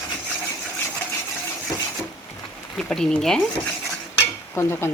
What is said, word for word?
இப்படி நீங்கள் கொஞ்சம் கொஞ்சம்